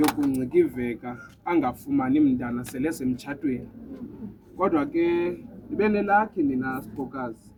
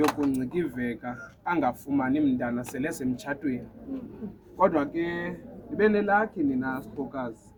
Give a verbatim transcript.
yokuncikiveka angafumani mntana sele semtshatweni. Kodwa ke ndibe nelakhi nina siphokazi